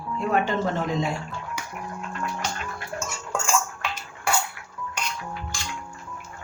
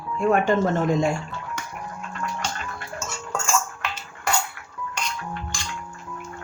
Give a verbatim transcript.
हे वाटण बनवलेलं आहे.